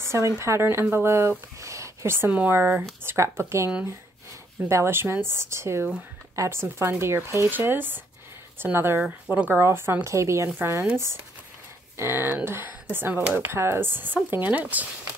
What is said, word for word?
sewing pattern envelope. Here's some more scrapbooking embellishments to add some fun to your pages. It's another little girl from K B and Friends. And this envelope has something in it.